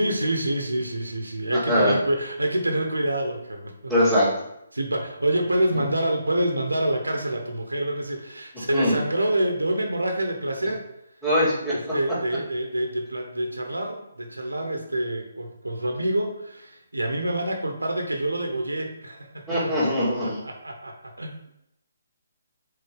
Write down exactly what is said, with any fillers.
Sí, sí, sí, sí, sí, sí, sí, hay que tener Ajá. cui hay que tener cuidado, cabrón. Exacto. Sí, pa oye, puedes mandar puedes mandar a la cárcel a tu mujer, es decir, se le Ujú. sangró de de un hemorragia de placer, Ay, este, de de de de pla de charlar de charlar, este, con con su amigo, y a mí me van a culpar de que yo lo degollé.